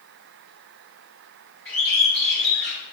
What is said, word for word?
(no speech)